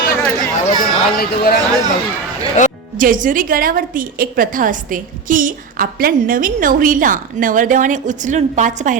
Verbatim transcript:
जेजुरी गडावरती एक प्रथा असते की आपल्या नवीन नवरीला नवरदेवाने उचलून पाच बाहेर